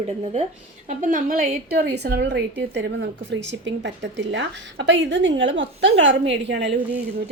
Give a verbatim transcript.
ഇടുന്നത്. അപ്പം നമ്മൾ ഏറ്റവും റീസണബിൾ റേറ്റ് തരുമ്പോൾ നമുക്ക് ഫ്രീ ഷിപ്പിംഗ് പറ്റത്തില്ല. അപ്പോൾ ഇത് നിങ്ങൾ മൊത്തം കളർ മേടിക്കുകയാണെങ്കിൽ ഒരു ഇരുന്നൂറ്റി